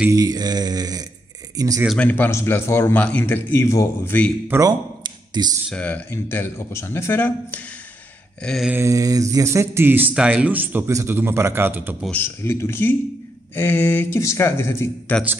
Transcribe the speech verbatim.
ε, είναι σχεδιασμένη πάνω στην πλατφόρμα Intel Evo V Pro της ε, Intel, όπως ανέφερα. Ε, διαθέτει stylus, το οποίο θα το δούμε παρακάτω το πώς λειτουργεί, ε, και φυσικά διαθέτει touchscreen.